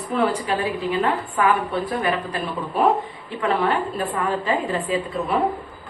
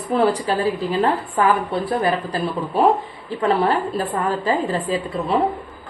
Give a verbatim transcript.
ஸ்பூனை வச்சு கிளறிக்கிட்டிங்கன்னா சாதம் கொஞ்சம் விரப்பு தன்மை கொடுக்கும். இப்போ நம்ம இந்த சாதத்தை இதில் சேர்த்துக்கிடுவோம்.